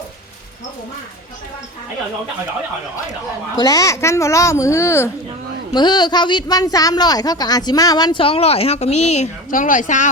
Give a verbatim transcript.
ผู้แล้วขั้นบ่ล่อมือฮื้อมือฮื้อเขาวิทย์วันสามร้อยเขาก็อาจสิมาวันสองร้อยเขาก็มีสองร้อยเช้า